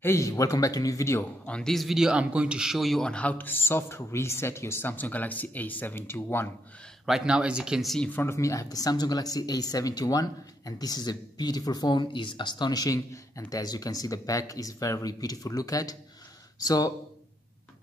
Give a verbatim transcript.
Hey, welcome back to a new video. On this video, I'm going to show you on how to soft reset your Samsung Galaxy A seventy-one. Right now, as you can see in front of me, I have the Samsung Galaxy A seventy-one, and this is a beautiful phone, is astonishing, and as you can see, the back is very beautiful to look at. So